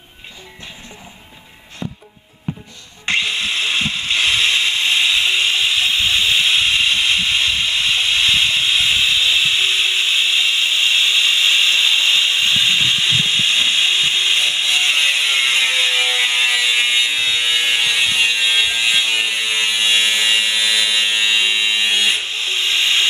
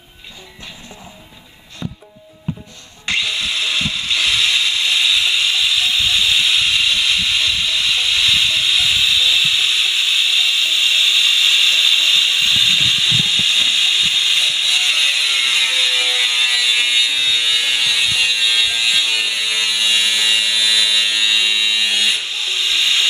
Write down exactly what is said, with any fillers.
(no speech)